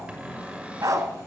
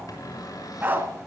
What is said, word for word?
(no speech)